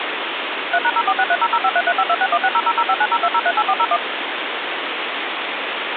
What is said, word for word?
(no speech)